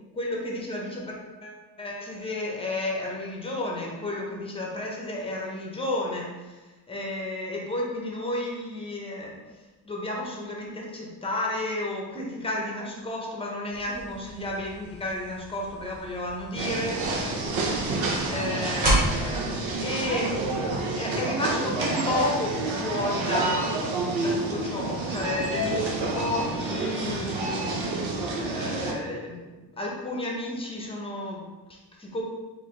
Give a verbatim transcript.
quello che dice la vicepreside è religione, quello che dice la preside è religione, eh, e poi quindi noi eh, dobbiamo assolutamente accettare o criticare di nascosto, ma non è neanche consigliabile criticare di nascosto perché poi glielo vanno a dire. Eh, e è rimasto ben poco fuori da tutto ciò, cioè alcuni amici sono tipo